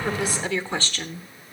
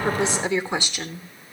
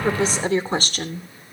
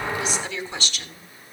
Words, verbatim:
purpose of your question.